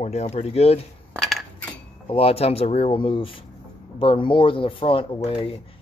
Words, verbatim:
Going down pretty good. A lot of times the rear will move, burn more than the front away